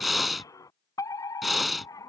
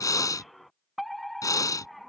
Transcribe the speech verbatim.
(no speech)